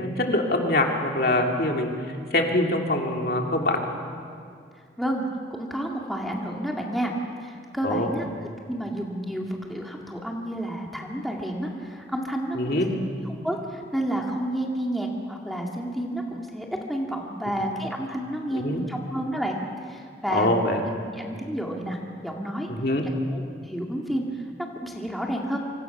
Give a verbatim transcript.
chất lượng âm nhạc hoặc là khi mà mình xem phim trong phòng, ờ, không bạn? Vâng, cũng có một vài ảnh hưởng đó bạn nha. Cơ bản á, Ồ, là khi mà dùng nhiều vật liệu hấp thụ âm như là thảm và rèm á, âm thanh nó ừm cũng sẽ hứm, bị hút bớt, nên là không gian nghe nhạc hoặc là xem phim nó cũng sẽ ít vang vọng và cái âm thanh nó nghe ừm cũng trong hứm. hơn đó bạn. Và Ồ, vậy à? giúp giảm tiếng dội nè, giọng nói Ừm và cái hứm, hiệu ứng phim nó cũng sẽ rõ ràng hơn.